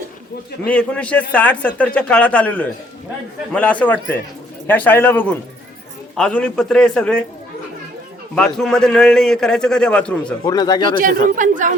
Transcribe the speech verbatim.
मी एकोणीसशे साठ सत्तरच्या काळात आलेलो आहे. मला असं वाटतंय ह्या शाळेला बघून अजूनही पत्रे सगळे, बाथरूम मध्ये नळ नाही, करायचं का त्या बाथरूमचं पूर्ण जागेवर